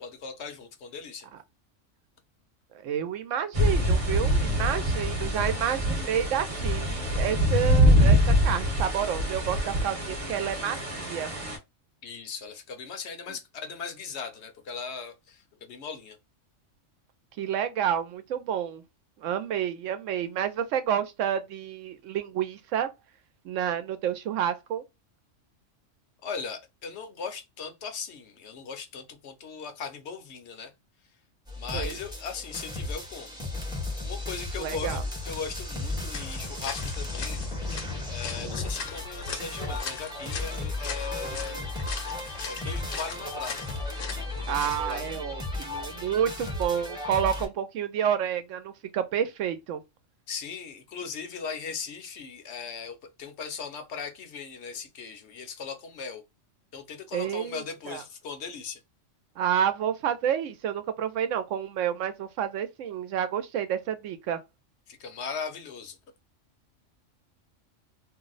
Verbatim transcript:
Pode colocar junto com delícia. Ah, eu imagino, viu? Imagino, já imaginei daqui essa, essa carne saborosa. Eu gosto da fraldinha porque ela é macia. Isso, ela fica bem macia, ainda mais, ainda mais guisada, né? Porque ela fica bem molinha. Que legal, muito bom. Amei, amei. Mas você gosta de linguiça na, no teu churrasco? Olha, eu não gosto tanto assim. Eu não gosto tanto quanto a carne bovina, né? Mas, eu, assim, se eu tiver, eu como. Uma coisa que eu Legal. gosto, eu gosto muito em churrasco também, é, não sei se como vocês chamam, mas aqui é, é queijo coalho na brasa. Ah, é ótimo. Muito bom. Coloca um pouquinho de orégano, fica perfeito. Sim, inclusive lá em Recife, é, tem um pessoal na praia que vende, né, esse queijo, e eles colocam mel. Então tenta colocar o mel depois, Eita. ficou uma delícia. Ah, vou fazer isso. Eu nunca provei não com o mel, mas vou fazer sim. Já gostei dessa dica. Fica maravilhoso.